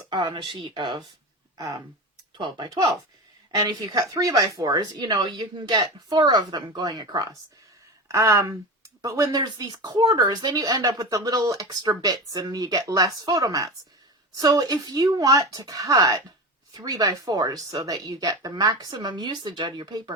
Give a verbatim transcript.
on a sheet of um, twelve by twelve. And if you cut three by fours, you know, you can get four of them going across. Um, but when there's these quarters, then you end up with the little extra bits and you get less photomats. So if you want to cut three by fours so that you get the maximum usage out of your paper,